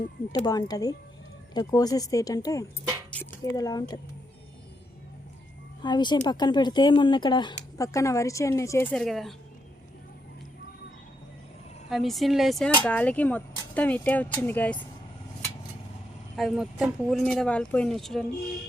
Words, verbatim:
ఎంత బాగుంటుంది. ఇట్లా కోసేస్తే ఏంటంటే ఏదోలా ఉంటుంది. ఆ విషయం పక్కన పెడితే మొన్న ఇక్కడ పక్కన వరి చేను చేశారు కదా, ఆ మిషన్లు వేసారు, గాలికి మొత్తం ఇటే వచ్చింది గాయస్. అవి మొత్తం పువ్వుల మీద వాలిపోయినాయి చూడండి.